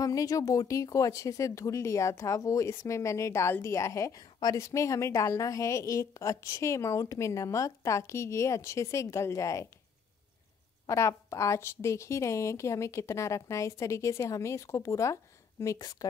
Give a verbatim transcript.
हमने जो बोटी को अच्छे से धुल लिया था वो इसमें मैंने डाल दिया है और इसमें हमें डालना है एक अच्छे अमाउंट में नमक ताकि ये अच्छे से गल जाए। और आप आज देख ही रहे हैं कि हमें कितना रखना है। इस तरीके से हमें इसको पूरा मिक्स कर